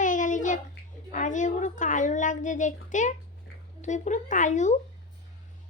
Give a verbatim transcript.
এখানে যে আজকে পুরো কালো লাগছে দেখতে, তুই পুরো কালো।